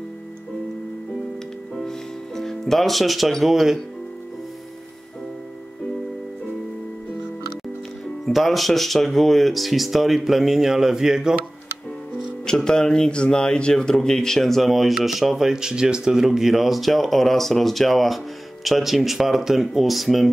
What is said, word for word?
Dalsze szczegóły Dalsze szczegóły z historii plemienia Lewiego czytelnik znajdzie w drugiej Księdze Mojżeszowej, trzydziesty drugi rozdział oraz rozdziałach trzecim, czwartym, ósmym